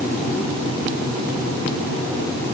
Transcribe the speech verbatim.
(no speech)